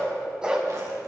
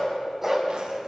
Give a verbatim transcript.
(no speech)